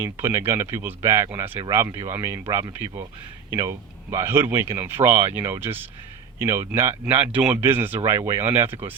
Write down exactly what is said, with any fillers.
putting a gun to people's back. When I say robbing people, I mean robbing people, you know, by hoodwinking them, fraud, you know, just, you know, not not doing business the right way, unethical.